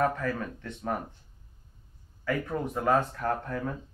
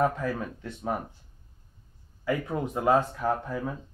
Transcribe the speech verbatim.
Car payment this month. April was the last car payment.